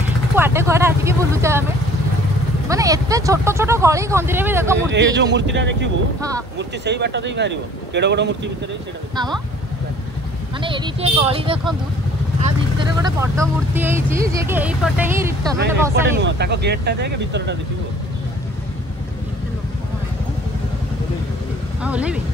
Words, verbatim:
कुआडे कुआडे आसिक बुलुचे आम माने एते छोट छोट गली गंदी रे भी देखो मूर्ति ए जो मूर्तिटा देखिबू हां मूर्ति सही बाट देई मारिबो केडो बड मूर्ति भीतर सेटा हां माने एडी के गली देखंतु आ भीतर गोटे बड मूर्ति हेची जे के एई पटे ही रिटर्न माने बसाई नो ताको गेटटा देके भीतरटा देखिबो आ ओले भी